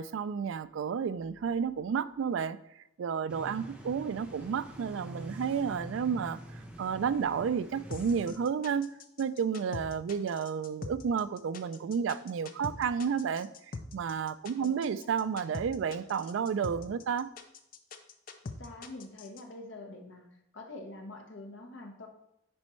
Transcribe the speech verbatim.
Xong nhà cửa thì mình thuê nó cũng mắc nữa bạn, rồi đồ ăn thức uống thì nó cũng mắc nên là mình thấy là nếu mà, ờ, đánh đổi thì chắc cũng nhiều thứ ha. Nói chung là bây giờ ước mơ của tụi mình cũng gặp nhiều khó khăn ha bạn, mà cũng hông biết làm sao mà để vẹn toàn đôi đường nữa ta? Thực ra á mình thấy là bây giờ để mà có thể là mọi thứ nó hoàn toàn